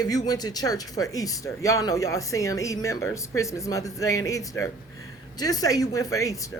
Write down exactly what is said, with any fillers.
If you went to church for Easter, y'all know y'all C M E members, Christmas, Mother's Day, and Easter. Just say you went for Easter.